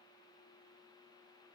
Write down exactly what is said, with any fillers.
(no speech)